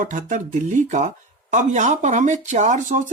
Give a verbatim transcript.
अठहत्तर दिल्ली का। अब यहाँ पर हमें चार सौ से